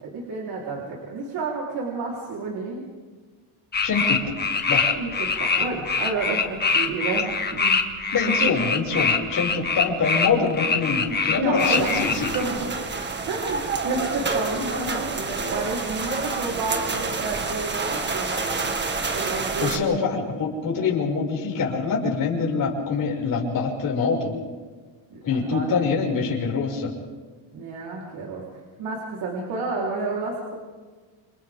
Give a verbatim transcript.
e dipende da tanta. Diciamo che un massimo di cento. Allora, dire. Beh, insomma, insomma, centottanta in modo molto minuti. No, sì, sì, sì. Possiamo fare, potremmo modificarla per renderla come la Bat moto, quindi tutta nera invece che rossa. Neanche rossa. Ma scusami, quella la volevo